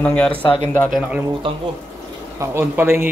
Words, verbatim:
Nangyari sa akin dati, nakalimutan ko. On pala yung